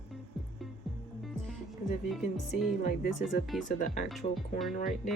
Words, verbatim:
Because if you can see, like, this is a piece of the actual corn right there.